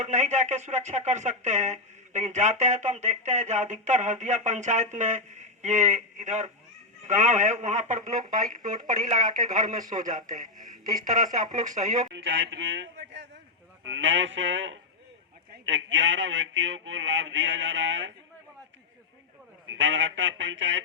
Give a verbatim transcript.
नहीं जाके सुरक्षा कर सकते हैं, लेकिन जाते हैं तो हम देखते हैं जहाँ अधिकतर हल्दिया पंचायत में ये इधर गांव है, वहाँ पर लोग बाइक रोड पर ही लगा के घर में सो जाते हैं। तो इस तरह से आप लोग सहयोग। पंचायत में नौ सौ ग्यारह व्यक्तियों को लाभ दिया जा रहा है। बगहट्टा पंचायत